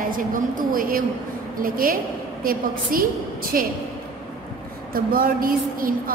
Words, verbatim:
છે, ગમતું હોય એવું, એટલે કે તે પક્ષી છે. The bird is in